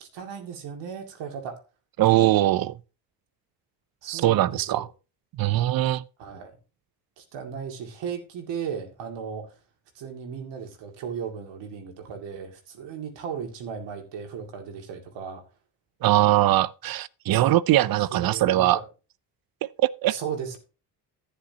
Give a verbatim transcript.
汚いんですよね、使い方。おお、そうそうなんですか。なんですよ。うーん。はい。汚いし、平気で、あの、普通にみんなで使う共用部のリビングとかで、普通にタオルいちまい巻いて風呂から出てきたりとか、ああ、ヨーロピアンなのかな、それは。そうです。